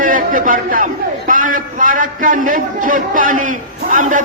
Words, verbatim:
দেখতে পারতাম। ফারাক্কা ন্যায্য পানি আমরা